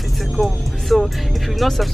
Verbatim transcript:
It's a go. So if you've not subscribed